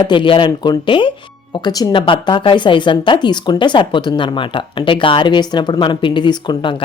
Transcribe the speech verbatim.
తెలియాలనుకుంటే ఒక చిన్న బత్తాకాయ సైజ్ అంతా తీసుకుంటే సరిపోతుంది అనమాట. అంటే గారె వేస్తున్నప్పుడు మనం పిండి తీసుకుంటాం